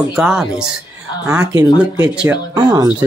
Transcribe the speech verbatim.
Goddess, I can look at your arms